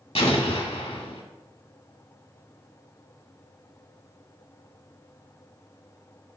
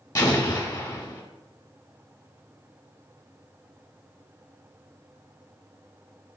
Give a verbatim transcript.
(no speech)